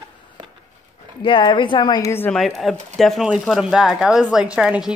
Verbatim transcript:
Yeah, every time I used them, I, I definitely put them back. I was like trying to keep